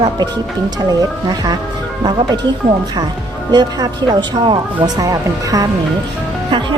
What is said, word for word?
เราไปที่ Pinterest นะคะเราก็ไปที่ Home ค่ะเลือกภาพที่เราชอบโมไซค์เป็นภาพนี้